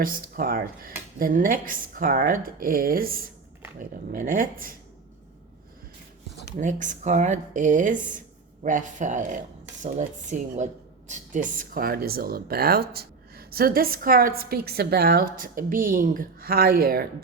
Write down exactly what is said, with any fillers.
First card. The next card is, wait a minute. Next card is Raphael. So let's see what this card is all about. So this card speaks about being higher